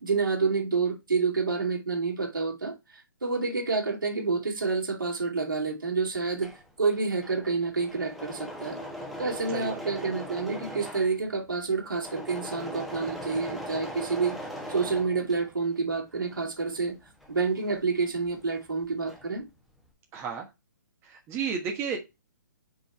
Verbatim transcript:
जिन्हें आधुनिक दौर चीज़ों के बारे में इतना नहीं पता होता, तो वो देखिए क्या करते हैं कि बहुत ही सरल सा पासवर्ड लगा लेते हैं, जो शायद कोई भी हैकर कहीं न कहीं क्रैक कर सकता है। तो ऐसे में आप क्या कहना चाहेंगे कि किस तरीके का पासवर्ड ख़ास करके इंसान को अपनाना चाहिए? चाहे किसी भी सोशल मीडिया प्लेटफ़ॉर्म की बात करें, ख़ासकर से बैंकिंग एप्लीकेशन या प्लेटफ़ॉर्म की बात करें? हाँ। जी, देखिए